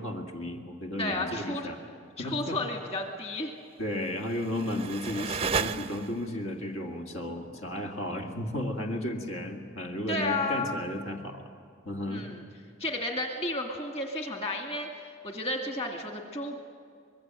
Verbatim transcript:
好的主意，我们都对啊，出研究一下。出错率比较低。对，然后又能满足自己喜欢组装东西的这种小小爱好，然后还能挣钱，呃，如果对能干起来就啊，太好了。嗯哼，嗯，这里边的利润空间非常大，因为我觉得就像你说的，中